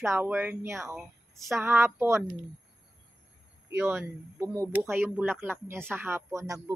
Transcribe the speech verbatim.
flower niya, oh. Sa hapon. Yun, bumubuka yung bulaklak niya sa hapon. Nagbu